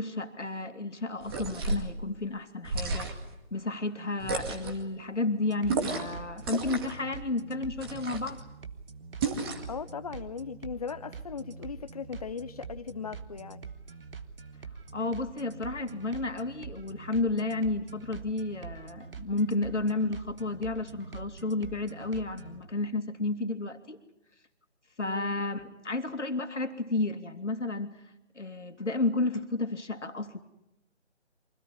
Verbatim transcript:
الشقة، الشقة أصلًا مكانها هيكون فين أحسن حاجة، مساحتها، الحاجات دي يعني ف فأنتِ متاحة يعني نتكلم شوية كده مع بعض؟ آه طبعًا يا بنتي، أنتِ من زمان أساسًا وأنتِ بتقولي فكرة إن تغيير الشقة دي في دماغكم يعني. آه بُصّي، هي بصراحة هي في دماغنا أوي والحمد لله يعني الفترة دي آه، ممكن نقدر نعمل الخطوة دي علشان خلاص شغلي بِعِد أوي عن المكان اللي إحنا ساكنين فيه دلوقتي. إمم. فعايزة آخُد رأيِك بقى في حاجات كتير، يعني مثلًا آآ ابتداءً من كل فتفوتة في الشقة أصلًا.